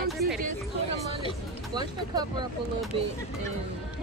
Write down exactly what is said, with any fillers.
She just put them on. Bunch the cover up a little bit and